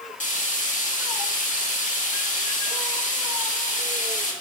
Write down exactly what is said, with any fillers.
(no speech)